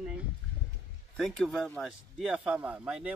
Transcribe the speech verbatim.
Thank you very much, dear farmer. My name